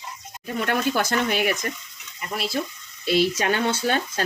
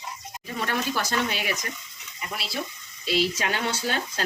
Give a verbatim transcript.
এটা মোটামুটি কষানো হয়ে গেছে। এখন এই যে এই চানা মশলা